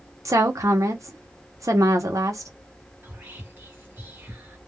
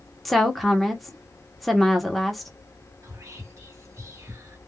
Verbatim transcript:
"So, comrades," said Myles at last,